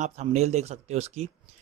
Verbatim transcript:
आप थंबनेल देख सकते हो उसकी।